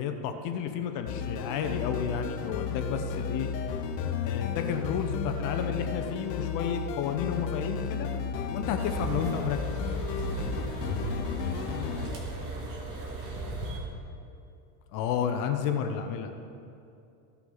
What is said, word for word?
هي التعقيد اللي فيه ما كانش عالي قوي يعني، هو اداك بس الايه آه، اداك الرولز بتاعت العالم اللي احنا فيه وشويه قوانين ومفاهيم كده، وانت هتفهم لو انت مركز. اه هانز زيمر اللي عاملها.